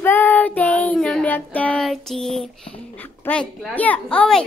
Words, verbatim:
birthday, number thirteen. But yeah, oh wait.